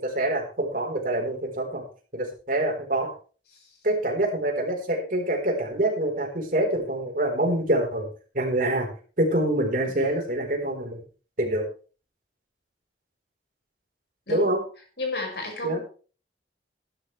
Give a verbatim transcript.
ta xé ra không có, người ta lại mua thêm sáu con, người ta xé ra không có. Cái cảm giác không phải cảm giác xé, cái, cái, cái cảm giác người ta khi xé cho con rất là mong chờ rằng là cái con mình đang xé nó sẽ là cái con mình tìm được, đúng, đúng không? Nhưng mà phải không? Yeah.